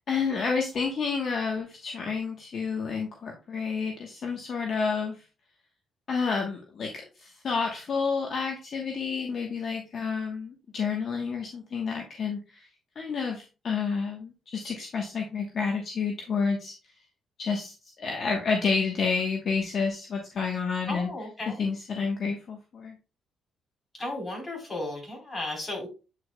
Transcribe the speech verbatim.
And I was thinking of trying to incorporate some sort of um like thoughtful activity, maybe like um journaling or something that can kind of um just express like my gratitude towards just a, a day-to-day basis, what's going on and Oh, the okay. things that I'm grateful for. Oh, wonderful. Yeah. So